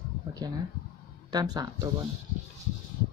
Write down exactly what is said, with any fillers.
โอเคนะแต้มสามตัวบน